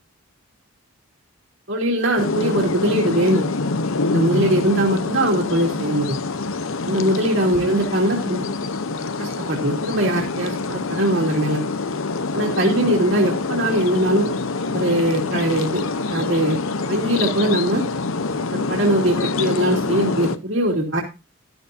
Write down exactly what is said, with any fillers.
தொழில்னா அதுக்குரிய ஒரு முதலீடு வேணும். அந்த முதலீடு இருந்தா மட்டும் தான் அவங்க தொழில் செய்ய முடியும். அந்த முதலீடு அவங்க இழந்துட்டாங்கன்னா திரும்ப கஷ்டப்படணும். திரும்ப யார்கிட்டயாவது கூட கடன் வாங்குற நிலைமை. ஆனா கல்வின்னு இருந்தா எப்பனாலும் எங்கனாலும் ஒரு க இது அது வங்கியில கூட நம்ம ஒரு கடன் உதவி பெற்று எதுனாலும் செய்யக்கூடியதுக்குரிய ஒரு வாய்ப்பு.